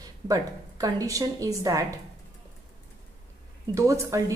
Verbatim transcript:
but condition is that those aldehydes